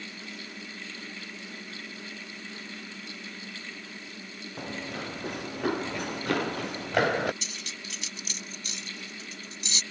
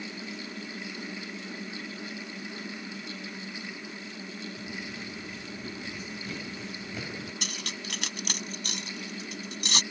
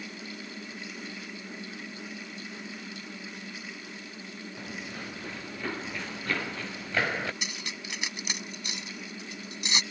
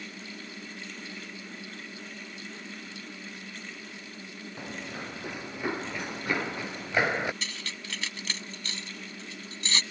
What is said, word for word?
(no speech)